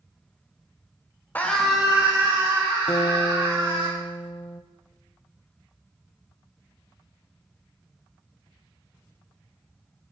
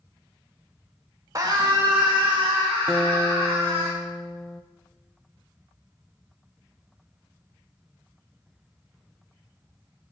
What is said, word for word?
(no speech)